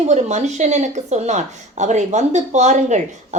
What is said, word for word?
ஒரு மனுஷன் எனக்கு சொன்னார், அவரை வந்து பாருங்கள்,